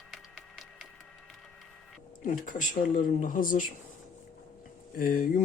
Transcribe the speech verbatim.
Evet, kaşarlarım da hazır. Ee,